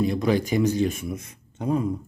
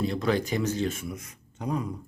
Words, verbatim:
Burayı temizliyorsunuz. Tamam mı?